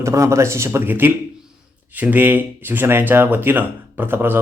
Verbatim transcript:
पंतप्रधानपदाची शपथ घेतील. शिंदे शिवसेना यांच्या वतीनं प्रतापराव